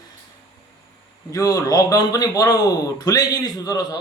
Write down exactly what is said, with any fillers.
यो लकडाउन पनि बरु ठुलै जिनिस हुँदो रहेछ।